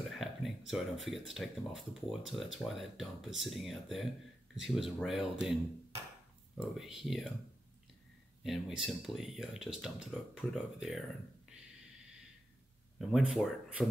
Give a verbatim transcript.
that are happening, so I don't forget to take them off the board. So that's why that dump is sitting out there, because he was railed in over here, and we simply uh, just dumped it up, put it over there, and, and went for it. From